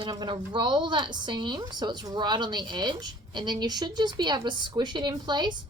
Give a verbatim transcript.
Then I'm going to roll that seam so it's right on the edge, and then you should just be able to squish it in place